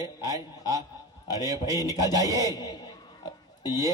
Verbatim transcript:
अरे भाई निकल जाइए ये